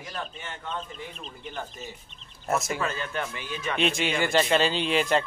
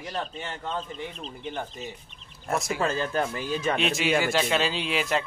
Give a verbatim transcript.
लाते हैं, कहाँ से नहीं ढूंढ के लाते हैं, वक्त पड़ जाता है हमें। ये ये चीज चेक करें जी, ये चेक